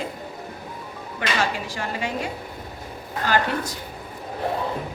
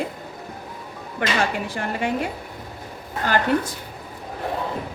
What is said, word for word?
बढ़ा के निशान लगाएंगे आठ इंच।